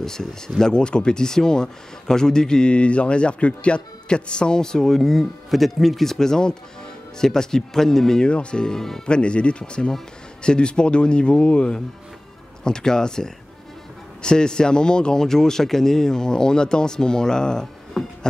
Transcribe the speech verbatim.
C'est de la grosse compétition. Hein. Quand je vous dis qu'ils en réservent que quatre, quatre cents sur peut-être mille qui se présentent, c'est parce qu'ils prennent les meilleurs, ils prennent les élites forcément. C'est du sport de haut niveau. Euh, en tout cas, c'est un moment grandiose chaque année. On, on attend ce moment-là.